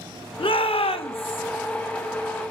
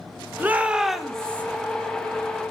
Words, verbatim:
(no speech)